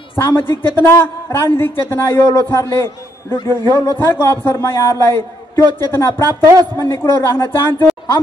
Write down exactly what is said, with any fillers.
सामाजिक चेतना राजनीतिक चेतना यो लोछारले यो लोछारको अवसरमा यहाँहरूलाई त्यो चेतना प्राप्त होस् भन्ने कुरो राख्न चाहन्छु।